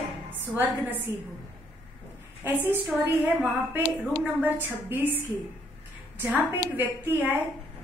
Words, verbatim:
स्वर्ग नसीब हो। ऐसी स्टोरी है वहां पे रूम नंबर छब्बीस की, जहां पे एक व्यक्ति आए